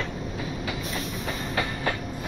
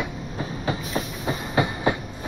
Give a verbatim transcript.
(no speech)